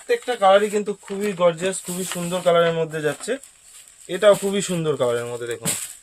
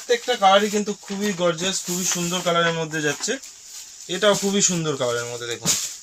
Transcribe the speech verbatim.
প্রত্যেকটা কালারই কিন্তু খুবই গর্জিয়াস, খুবই সুন্দর কালারের মধ্যে যাচ্ছে। এটাও খুবই সুন্দর কালারের মধ্যে, দেখুন